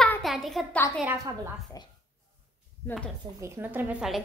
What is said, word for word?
Poate, adică toate erau fabuloase. Nu trebuie să zic, nu trebuie să aleg